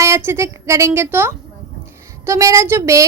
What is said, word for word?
अच्छे से करेंगे तो तो मेरा जो बेग